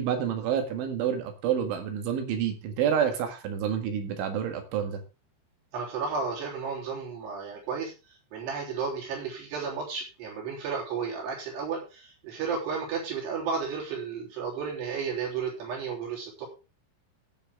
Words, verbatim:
بعد ما اتغير كمان دوري الابطال وبقى بالنظام الجديد. انت ايه رايك صح في النظام الجديد بتاع دوري الابطال ده؟ انا بصراحه شايف ان هو نظام يعني كويس، من ناحيه اللي هو بيخلي فيه كذا ماتش يعني ما بين فرق قويه، على عكس الاول الفرق القويه ما كانتش بتقابل بعض غير في ال- في الادوار النهائيه اللي هي دور الثمانيه ودور الستة.